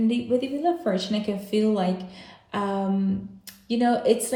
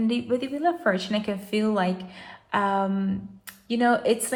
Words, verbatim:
Wedi bydd y first, and I can feel like um you know, it's